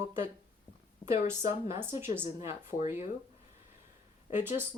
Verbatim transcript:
hope that there were some messages in that for you. It just